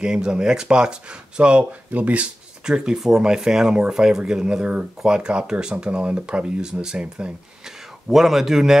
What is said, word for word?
games on the Xbox. So it'll be strictly for my Phantom, or if I ever get another quadcopter or something, I'll end up probably using the same thing. What I'm going to do next